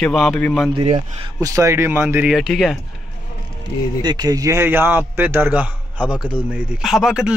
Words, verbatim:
कि वहाँ पे भी मंदिर है, उस साइड भी मंदिर है, ठीक है। ये देखिए ये है यहाँ पे दरगाह हवा कदल में, ये देखिए हवा कदल